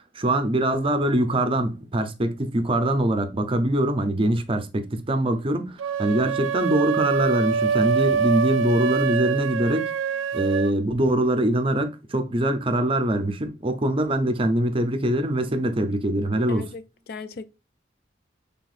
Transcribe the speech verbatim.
Şu an biraz daha böyle yukarıdan, perspektif yukarıdan olarak bakabiliyorum. Hani geniş perspektiften bakıyorum. Hani gerçekten doğru kararlar vermişim. Kendi bildiğim doğruların üzerine giderek e, bu doğrulara inanarak çok güzel kararlar vermişim. O konuda ben de kendimi tebrik ederim ve seni de tebrik ederim. Helal olsun. Gerçek gerçek